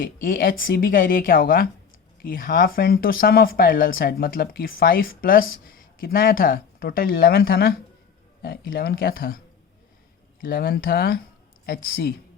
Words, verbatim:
A H C B का area क्या होगा कि half into sum of parallel side, मतलब कि फाइव प्लस कितना आया था टोटल इलेवन था ना, इलेवन क्या था, इलेवन था एच सी,